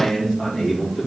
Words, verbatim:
and unable to